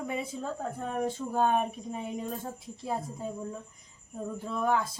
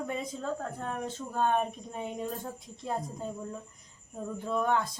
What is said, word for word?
বেড়েছিল, তাছাড়া sugar kidney এগুলো সব ঠিকই আছে তাই বললো। রুদ্র আসা